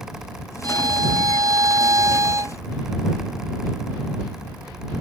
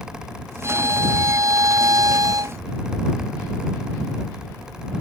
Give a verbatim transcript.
(no speech)